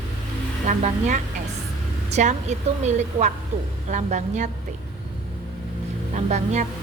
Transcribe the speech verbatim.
lambangnya S. Jam itu milik waktu, lambangnya T. Lambangnya T.